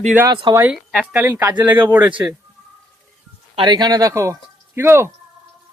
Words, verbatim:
দিদা সবাই এককালীন কাজে লেগে পড়েছে। আর এখানে দেখো কি গো